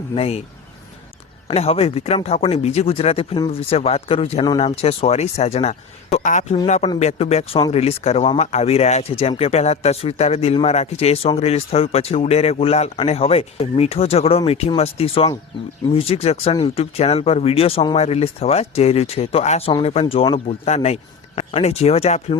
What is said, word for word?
નહીં. અને હવે વિક્રમ ઠાકોરની બીજી ગુજરાતી ફિલ્મ વિશે વાત કરું જેનું નામ છે સોરી સાજણા. તો આ ફિલ્મના પણ back to back song release કરવામાં આવી રહ્યા છે. જેમ કે પહેલા તસવીર તારે દિલમાં રાખી છે એ સોંગ રિલીઝ થયું, પછી ઉડે રે ગુલાલ, અને હવે મીઠો ઝઘડો મીઠી મસ્તી song music junction YouTube channel પર વિડીયો સોંગમાં રિલીઝ થવા જઈ રહ્યું છે. તો આ સોંગને પણ જોવાનું ભૂલતા નહીં. અને જેવા જ આ ફિલ્મ